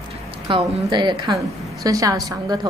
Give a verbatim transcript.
好，我们再来看剩下的三个头。